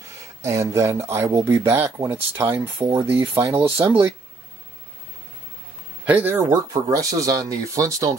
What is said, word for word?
And then I will be back when it's time for the final assembly. Hey there, work progresses on the Flintstone